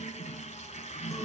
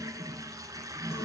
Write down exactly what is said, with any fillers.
(no speech)